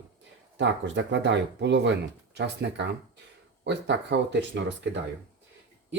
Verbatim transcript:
Також закладаю половину часника. Ось так хаотично розкидаю. І